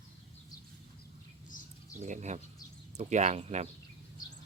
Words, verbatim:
นี่นะครับทุกอย่างนะครับ